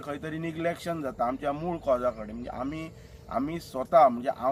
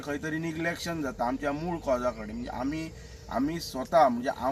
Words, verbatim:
खंय तरी निग्लेक्शन जाता आमच्या मूळ कॉजा कडेन म्हणजे आमी आमी स्वता म्हणजे